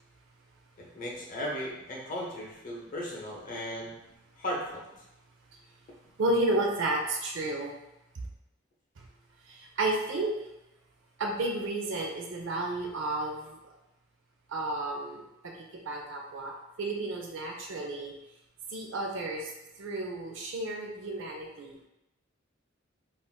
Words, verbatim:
It makes every encounter feel personal and heartfelt. Well, you know what? That's true. I think a big reason is the value of um, pagkikipagkapwa. Filipinos naturally see others through shared humanity.